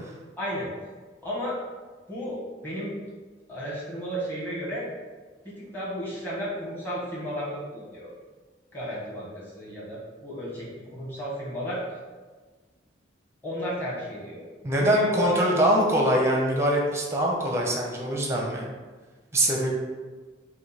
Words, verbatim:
Aynen. Ama bu benim araştırma şeyime göre bir tık daha bu işlemler kurumsal firmalarda kullanılıyor. Garanti Bankası ya da bu ölçekli kurumsal firmalar onlar tercih ediyor. Neden? Kontrolü daha mı kolay, yani müdahale etmesi daha mı kolay sence, o yüzden mi? Bir sebep